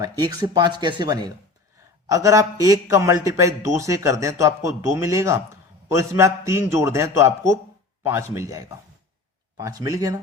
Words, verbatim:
एक से पांच कैसे बनेगा, अगर आप एक का मल्टीप्लाई दो से कर दें तो आपको दो मिलेगा और इसमें आप तीन जोड़ दें तो आपको पांच मिल जाएगा। पांच मिल गया ना।